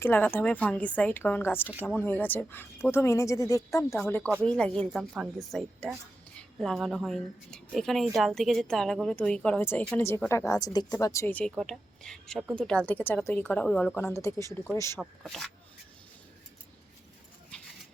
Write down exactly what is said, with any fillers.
লাগাতে হবে ফাঙ্গিসাইড, কারণ গাছটা কেমন হয়ে গেছে। প্রথম এনে যদি দেখতাম তাহলে কবেই লাগিয়ে দিতাম, ফাঙ্গিসাইডটা লাগানো হয়নি। এখানে এই ডাল থেকে যে চারাগুলো তৈরি করা হয়েছে, এখানে যে কটা গাছ দেখতে পাচ্ছ এই যে কটা, সব কিন্তু ডাল থেকে চারা তৈরি করা, ওই অলকানন্দা থেকে শুরু করে সব কটা।